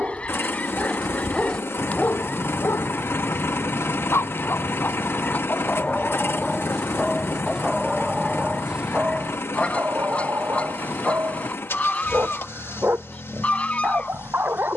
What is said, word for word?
(no speech)